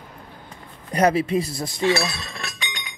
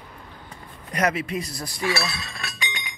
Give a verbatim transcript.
heavy pieces of steel.